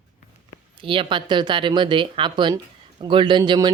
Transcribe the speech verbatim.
या पातळ तारेमध्ये आपण गोल्डन जमन